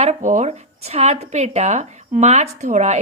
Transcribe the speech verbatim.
তারপর ছাদ পেটা মাছ ধরা